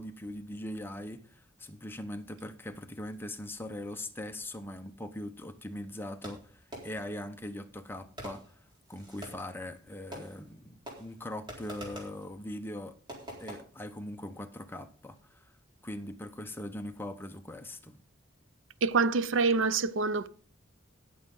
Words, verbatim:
di più di D J I, semplicemente perché praticamente il sensore è lo stesso ma è un po' più ottimizzato e hai anche gli otto K con cui fare eh, un crop video e hai comunque un quattro K, quindi per queste ragioni qua ho preso questo. E quanti frame al secondo